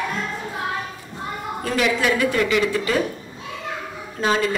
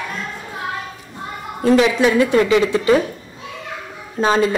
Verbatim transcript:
இந்த இடத்துல இருந்து த்ரெட் எடுத்துட்டு நாலு